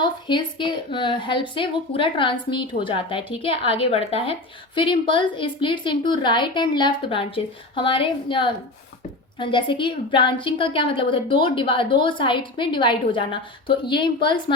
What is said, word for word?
Of his के help से वो पूरा ट्रांसमिट हो जाता है, ठीक है, आगे बढ़ता है। फिर impulse splits into right and left branches. हमारे uh, जैसे कि ब्रांचिंग का क्या मतलब होता है, दो डिवा दो साइड्स में डिवाइड हो जाना, तो ये इम्पल्स